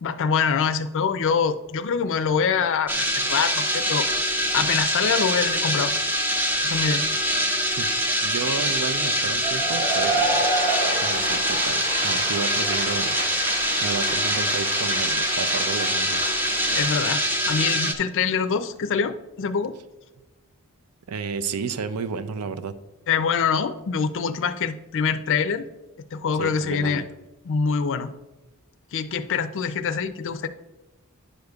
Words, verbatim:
Va a estar bueno, ¿no? Ese juego yo, yo creo que me lo voy a reservar, no sé, pero apenas salga lo voy a tener comprado. Esa es mi idea. Yo igual me estaba haciendo pero no sé si si va teniendo nuevas presentaciones con el pasado. Es verdad. ¿A mí viste el trailer dos que salió hace poco? Eh, sí, se ve muy bueno, la verdad. Eh, bueno, ¿no? Me gustó mucho más que el primer trailer. Este juego creo Sí, que a se mí también. viene muy bueno. ¿Qué, qué esperas tú de G T A seis? ¿Qué te gusta?